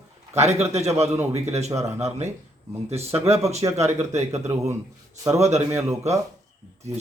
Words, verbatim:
कार्यकर्त्याच्या बाजूने उभी केल्याशिवाय राहणार नाही. मग ते सगळे पक्षीय कार्यकर्ते एकत्र होऊन सर्व धर्मीय लोक